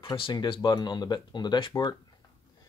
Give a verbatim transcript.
pressing this button on the on the dashboard,